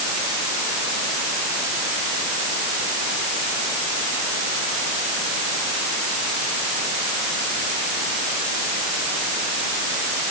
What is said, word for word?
(no speech)